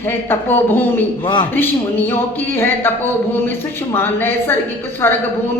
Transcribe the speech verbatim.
है तपोभूमि, ऋषि मुनियों की है तपोभूमि, सुषमा नैसर्गिक स्वर्ग भूमि।